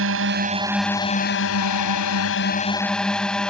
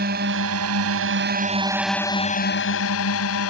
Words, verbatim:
(no speech)